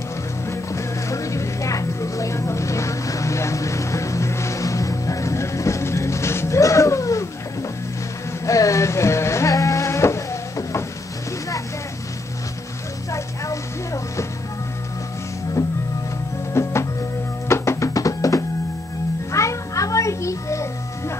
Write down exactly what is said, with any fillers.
What do we do with the cat? Do we lay on top of the camera? Yeah. He's back there. It's like Al Hill. I I want to keep this. No.